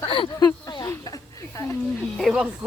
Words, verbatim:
Ewan ko.